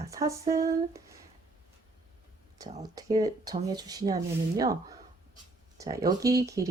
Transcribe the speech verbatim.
사슴, 자, 어떻게 정해 주시냐면요. 자, 여기 길이